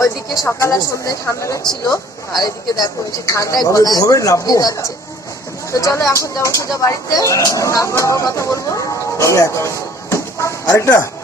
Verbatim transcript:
ওইদিকে সকাল আর সন্ধ্যায় ঠান্ডাটা ছিল, আর এদিকে দেখো এসে ঠান্ডায় গলায় যাচ্ছে। তো চলো এখন যাবো সোজা বাড়িতে, তারপর কথা বলবো। আরেকটা